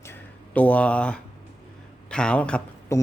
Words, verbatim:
ตัวเท้าครับตรง